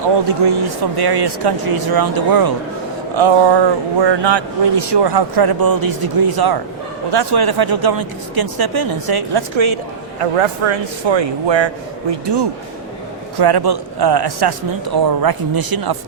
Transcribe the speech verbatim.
all degrees from various countries around the world, or we're not really sure how credible these degrees are. Well, that's where the federal government can step in and say, let's create a reference for you where we do credible uh, assessment or recognition of